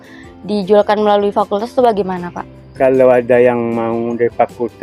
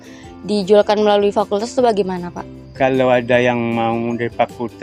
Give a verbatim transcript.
dijualkan melalui fakultas itu bagaimana Pak? Kalau ada yang mau dari fakultas